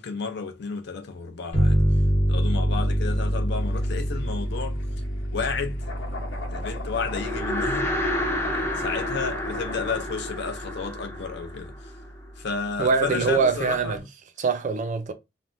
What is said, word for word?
ممكن مرة واثنين وثلاثة واربعة عادي تقعدوا مع بعض كده ثلاث اربع مرات، لقيت الموضوع وقعد البنت واحدة يجي منها، ساعتها بتبدأ بقى تخش بقى في خطوات اكبر او كده. ف... وعد فانا اللي شايف هو فيها بصراحة امل، صح ولا انا غلطان؟